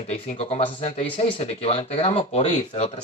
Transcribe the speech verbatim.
treinta y cinco coma sesenta y seis, el equivalente gramo por I, cero coma